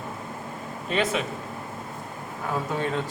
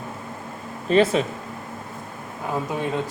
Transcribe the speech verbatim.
ঠিক আছে? এখন তুমি এটা